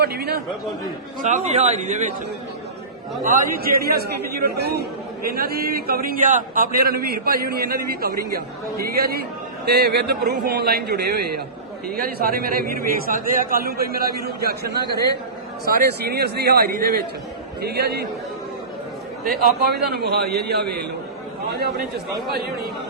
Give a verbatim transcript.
ਤੁਹਾਡੀ ਵੀ ਨਾ ਸਭ ਦੀ ਹਾਜ਼ਰੀ ਦੇ ਵਿੱਚ ਆ ਜੀ ਜੇਡੀਐਸ ਕਿੰਗ ਜ਼ੀਰੋ ਟੂ ਇਹਨਾਂ ਦੀ ਵੀ ਕਵਰਿੰਗ ਆ, ਆਪਣੇ ਰਣਵੀਰ ਭਾਈ ਹੋਣੀ ਇਹਨਾਂ ਦੀ ਵੀ ਕਵਰਿੰਗ ਆ, ਠੀਕ ਹੈ ਜੀ। ਤੇ ਵਿਦ ਪ੍ਰੂਫ ਆਨਲਾਈਨ ਜੁੜੇ ਹੋਏ ਆ, ਠੀਕ ਹੈ ਜੀ। ਸਾਰੇ ਮੇਰੇ ਵੀਰ ਵੇਖ ਸਕਦੇ ਆ, ਕੱਲ ਨੂੰ ਕੋਈ ਮੇਰਾ ਵੀਰ ਆਬਜੈਕਸ਼ਨ ਨਾ ਕਰੇ, ਸਾਰੇ ਸੀਨੀਅਰਸ ਦੀ ਹਾਜ਼ਰੀ ਦੇ ਵਿੱਚ, ਠੀਕ ਹੈ ਜੀ। ਤੇ ਆਪਾਂ ਵੀ ਤੁਹਾਨੂੰ ਵਿਖਾ ਦਈਏ ਜੀ, ਆ ਵੇਖ ਲਓ ਆ ਜੀ ਆਪਣੇ ਜਸਪਾਲ ਭਾਈ ਹੋਣੀ।